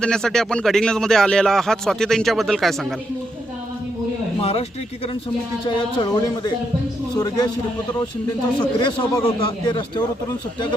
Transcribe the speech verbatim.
देण्यासाठी आपण गडिंग्लजमध्ये आलेला आहात. स्वातीताईंच्याबद्दल काय सांगाल? महाराष्ट्र एकीकरण समितीच्या या चळवळीमध्ये स्वर्गीय श्रीपतराव शिंदेंचा सक्रिय सहभाग होता. ते रस्त्यावर उतरून सत्याग्रह